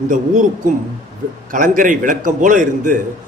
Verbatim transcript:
இந்த ஊருக்கும் கலங்கரை விளக்கம் போல இருந்து